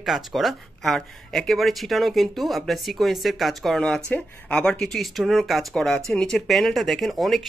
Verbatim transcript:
কাজ করা আর একেবারে ছিটানো কিন্তু আপনার সিকোয়েন্সের কাজ করানো আছে, আবার কিছু স্টোনেরও কাজ করা আছে। নিচের প্যানেলটা দেখেন অনেক